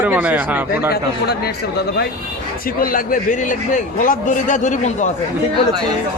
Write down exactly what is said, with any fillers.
মানে হ্যাঁ প্রোডাক্ট আছে প্রোডাক্ট নিয়ে আসছে দাদা ভাই শিকল লাগবে বেরি লাগবে গলার দড়ি দা দড়ি বন্ধ আছে ঠিক বলেছি